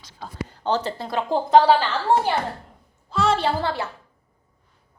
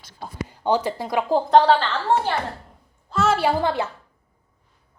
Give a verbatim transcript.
어쨌든 그렇고, 자, 그 다음에 암모니아는 화합이야, 혼합이야?